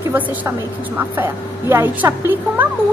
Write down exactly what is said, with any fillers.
que você está meio que de má fé. E aí te aplica uma multa.